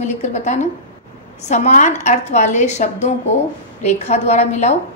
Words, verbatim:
लिखकर बताना। समान अर्थ वाले शब्दों को रेखा द्वारा मिलाओ।